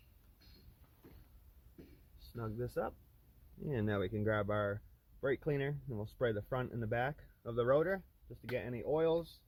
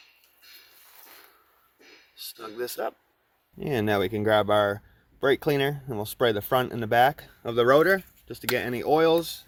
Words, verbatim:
Snug this up. And now we can grab our brake cleaner and we'll spray the front and the back of the rotor just to get any oils